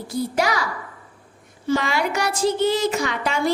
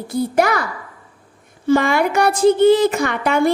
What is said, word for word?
গীতা, মার কাছে গিয়ে খাতা